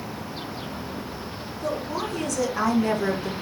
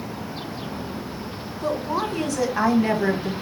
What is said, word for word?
But why is it I never